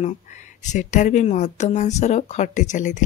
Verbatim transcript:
ସେଠାରେ ବି ମଦ ମାଂସର ଖଟି ଚାଲିଥିଲା।